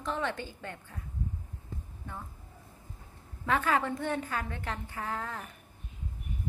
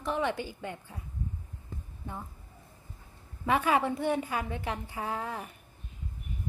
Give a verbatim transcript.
ก็อร่อยไปอีกแบบค่ะเนาะมาค่ะเพื่อนๆทานด้วยกันค่ะ